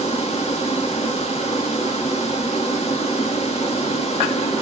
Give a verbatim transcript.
(no speech)